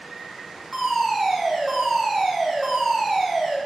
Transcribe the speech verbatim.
(no speech)